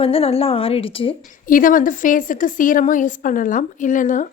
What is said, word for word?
வந்து நல்லா ஆறிடுச்சு. இதை வந்து ஃபேஸுக்கு சீரமாக யூஸ் பண்ணலாம், இல்லைன்னா